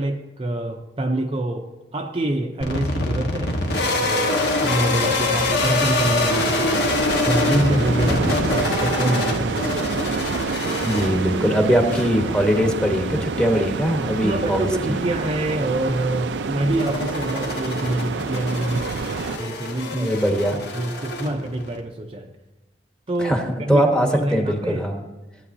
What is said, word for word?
Like family को आपकी advice की ज़रूरत है। जी बिल्कुल। अभी आपकी हॉलीडेज़ पड़ी है क्या, छुट्टियाँ पड़ी है क्या अभी ऑफिस की? छुट्टियाँ हैं और मैं भी आपस में अरे बढ़िया। मार्केटिंग के बारे में सोचा है तो तो आप आ सकते हैं बिल्कुल। हाँ